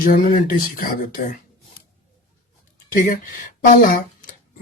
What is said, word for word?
Journal entry सिखा देते हैं। ठीक है, पहला